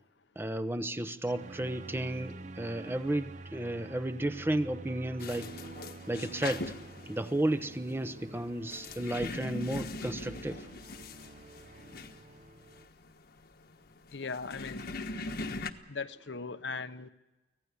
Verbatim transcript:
Uh, once you stop treating uh, every uh, every differing opinion like like a threat, the whole experience becomes lighter and more constructive. Yeah, I mean, that's true. And